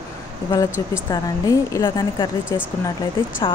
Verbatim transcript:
ఇవాళ చూపిస్తానండి. ఇలా కానీ కర్రీ చేసుకున్నట్లయితే చాలా